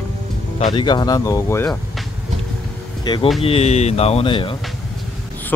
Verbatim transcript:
다리가 하나 나오고요. 계곡이 나오네요.